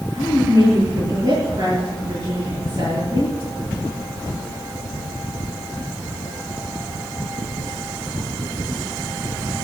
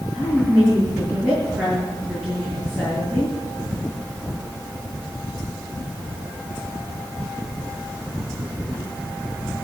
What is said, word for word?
Maybe a bit from Virginia silently.